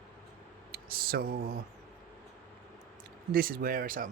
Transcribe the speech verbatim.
So this is where some